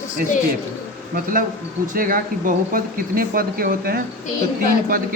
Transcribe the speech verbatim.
H T F. मतलब पूछेगा कि बहुपद कितने पद के होते हैं, तो तीन पद के